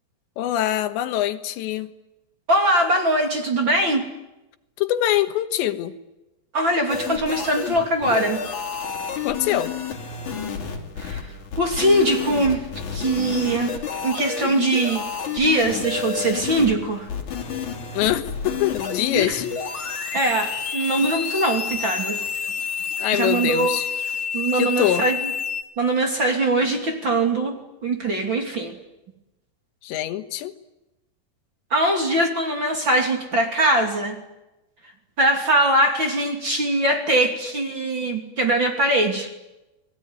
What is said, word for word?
Olá, boa noite. Olá, boa noite, tudo bem? Tudo bem contigo? Olha, eu vou te contar uma história muito louca agora. O que aconteceu? O síndico, que em questão de dias deixou de ser síndico, Dias? é, não durou muito não, coitado. Ai, Já meu Deus. mandou, mandou Quitou. mensagem, mandou mensagem hoje quitando o emprego, enfim. Gente. Há uns dias mandou mensagem aqui pra casa pra falar que a gente ia ter que quebrar minha parede.